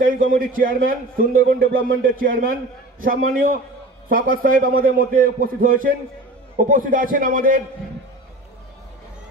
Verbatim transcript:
কমিটির চেয়ারম্যান, সুন্দরবন ডেভেলপমেন্টের চেয়ারম্যান সম্মানীয় সরকার সাহেব আমাদের মধ্যে উপস্থিত হয়েছেন। উপস্থিত আছেন আমাদের